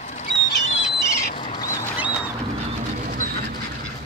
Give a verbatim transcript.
(no speech)